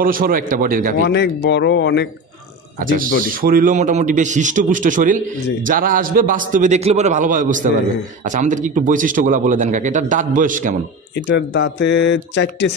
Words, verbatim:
বড় সরো একটা বডির গাভী, অনেক বড়, অনেক আচ্ছা শরীরও মোটামুটি বেশ হিষ্টপুষ্ট শরীর, যারা আসবে বাস্তবে দেখলে পরে ভালোভাবে বুঝতে পারবে। আচ্ছা আমাদেরকে একটু বৈশিষ্ট্যগুলো বলে দেন কাকা, এটার দাঁত বয়স কেমন? এটার দাঁতে চারটে